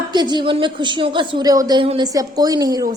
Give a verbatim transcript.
आपके जीवन में खुशियों का सूर्योदय होने से अब कोई नहीं रोक